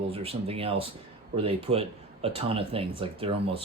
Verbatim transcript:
or something else, where they put a ton of things, like they're almost